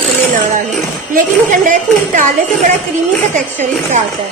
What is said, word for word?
फूलने ना लगे। लेकिन कंडेंस मिल्क डालने से बड़ा क्रीमी सा टेक्सचर इसका आता है।